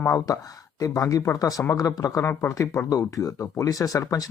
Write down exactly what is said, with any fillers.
આવતા તે ભાંગી પડતા સમગ્ર પ્રકરણ પરથી પડદો ઉઠ્યો હતો. પોલીસે સરપંચ